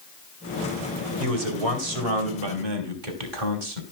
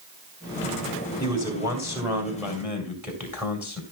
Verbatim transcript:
He was at once surrounded by men who kept a constant